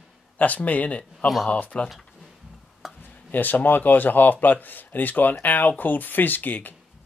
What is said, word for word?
That's me, innit? I'm yeah. a half-blood. Yeah, so my guy's a half-blood, and he's got an owl called Fizzgig.